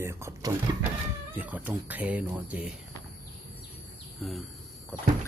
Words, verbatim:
có trong thì có trong khe nó gì có trong